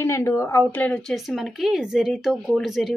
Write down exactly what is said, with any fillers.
and outline వచ్చేసి మనకి జరీతో గోల్డ్ జరీ